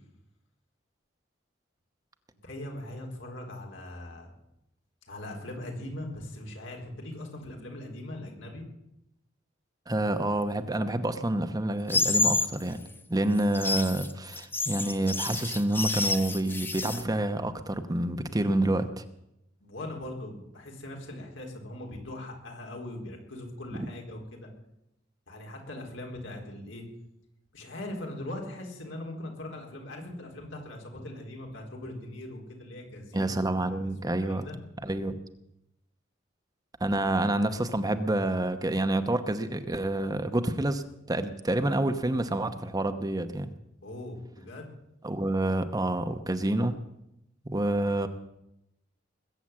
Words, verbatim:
جاية معايا اتفرج على على افلام قديمة، بس مش عارف انت ليك اصلا في الافلام القديمة الاجنبي. اه آه، بحب انا بحب اصلا الافلام الق- القديمه اكتر يعني لان آه، يعني بحسس ان هم كانوا بي... بيتعبوا فيها اكتر بكتير من دلوقتي. وانا برضو بحس نفس الاحساس ان هم بيدوها حقها قوي وبيركزوا في كل حاجة وكده. يعني حتى الافلام بتاعت الايه، مش عارف، انا دلوقتي حاسس ان انا ممكن اتفرج على الافلام، عارف انت الافلام بتاعت العصابات القديمة بتاعت روبرت دينيرو وكده، اللي هي يا كازينو سلام وجودفلز عليك، والكلام ده. ايوه ايوه. انا انا عن نفسي اصلا بحب آه، ك- يعني يعتبر كزي... جود فيلز تقريبا اول فيلم سمعته في الحوارات ديت يعني. اوه بجد. و اه وكازينو و...